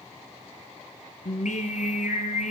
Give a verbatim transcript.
Miriam